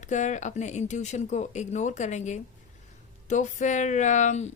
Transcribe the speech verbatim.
कर अपने इंट्यूशन को इग्नोर करेंगे तो फिर